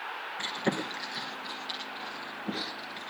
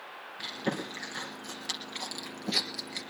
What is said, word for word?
(no speech)